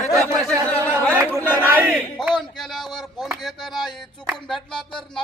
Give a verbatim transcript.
phone केल्यावर phone घेत नाही, चुकून भेटला तर